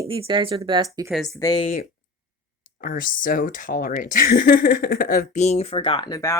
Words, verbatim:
These guys are the best because they are so tolerant of being forgotten about.